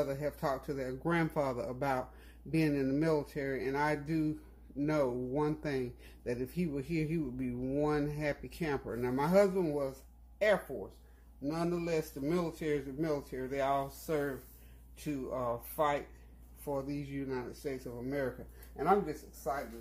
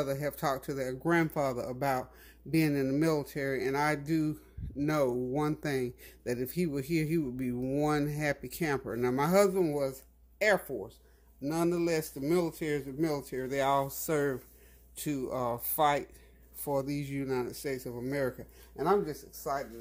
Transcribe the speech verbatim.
have talked to their grandfather about being in the military, and I do know one thing, that if he were here, he would be one happy camper. Now, my husband was Air Force. Nonetheless, the military is the military. They all serve to uh, fight for these United States of America. And I'm just excited